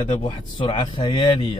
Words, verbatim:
هذا بواحد السرعه خياليه.